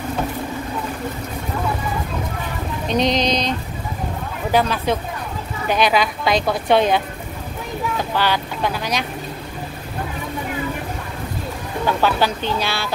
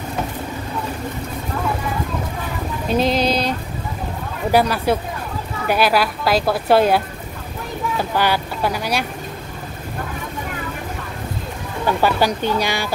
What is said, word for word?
Ini udah masuk daerah Taikokcho ya, tempat apa namanya, tempat pantinya